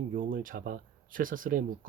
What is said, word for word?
용을 잡아 쇠사슬에 묶어